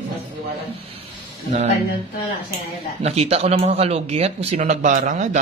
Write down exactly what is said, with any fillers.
Na, nakita ko ng mga kalugit kung sino nagbarang.